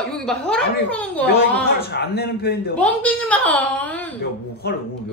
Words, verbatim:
여기 막 혈압 오르는 거야. 내가 이거 화를 잘 안 내는 편인데. 뻥 뛰지 마. 내가 뭐 화를 오늘